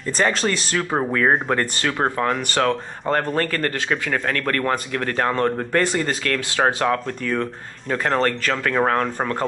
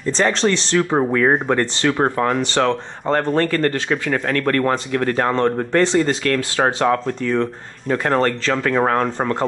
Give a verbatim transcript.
It's actually super weird, but it's super fun. So I'll have a link in the description if anybody wants to give it a download. But basically this game starts off with you, you know, kind of like jumping around from a couple